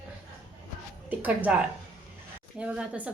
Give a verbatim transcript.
तिखट डाळ. हे बघा आता